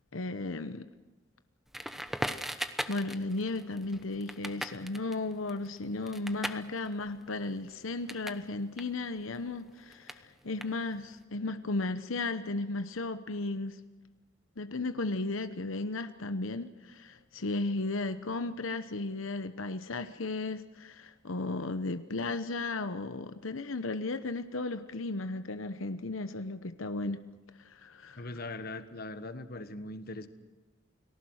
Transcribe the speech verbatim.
Eh, bueno, la nieve también te dije eso, snowboard, sino más acá, más para el centro de Argentina, digamos, es más, es más comercial, tenés más shoppings, depende con la idea que vengas también, si es idea de compras, si es idea de paisajes o de playa, o tenés, en realidad tenés todos los climas acá en Argentina, eso es lo que está bueno. No, pues la verdad, la verdad me parece muy interesante.